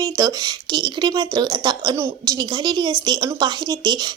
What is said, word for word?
येतं की इकडे मात्र आता अनु जी निघालेली असते, अनु बाहेर येते